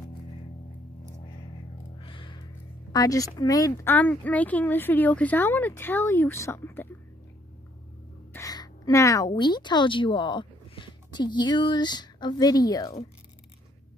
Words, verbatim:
I just made, I'm making this video because I want to tell you something. Now, we told you all to use a video